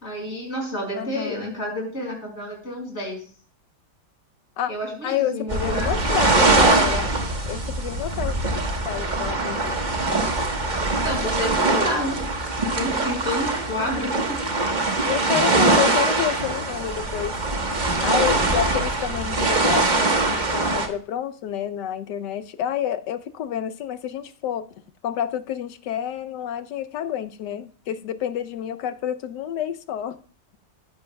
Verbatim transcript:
Aí, nossa, ela deve ter, lá Aham. em casa deve ter, na casa dela deve ter uns dez. Ah, Eu acho bonito, aí assim, você podia me mobiliário. mostrar depois pra ela. Você podia me mostrar o tipo de quadro que ela tem. Não, você vai lá. Tem tantos quadros. Eu quero ver, eu quero ver se eu entendo depois. Aí eu já fiz também de compra pronto, né, na internet. Ai, eu fico vendo assim, mas se a gente for comprar tudo que a gente quer, não há dinheiro que aguente, né? Porque se depender de mim, eu quero fazer tudo num mês só.